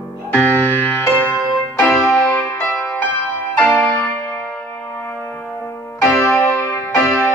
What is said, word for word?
(no speech)